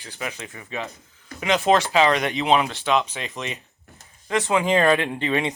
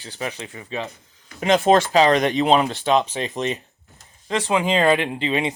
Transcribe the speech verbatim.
especially if you've got enough horsepower that you want them to stop safely. This one here, I didn't do anything